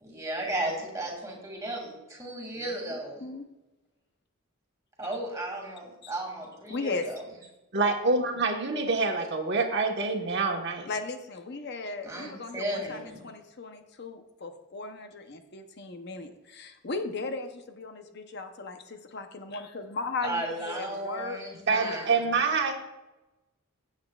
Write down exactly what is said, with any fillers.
Yeah, I got it two thousand twenty-three. That was two years ago. Mm-hmm. Oh, almost, almost three we years had, ago. Like, oh my God, you need to have like a where are they now night. Like, listen, we had, I was on here one time in twenty twenty-two for four hundred fifteen minutes. We dead ass used to be on this bitch, y'all, till like six o'clock in the morning because my high used to work. And, and my high,